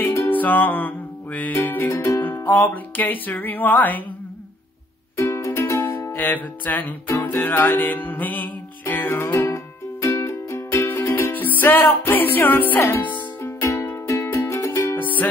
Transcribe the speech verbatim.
song with you, an obligatory wine. Evidently proved that I didn't need you. She said, oh please, you're obsessed. I said,